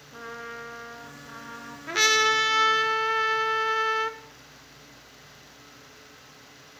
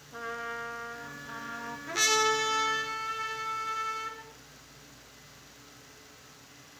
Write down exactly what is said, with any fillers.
(no speech)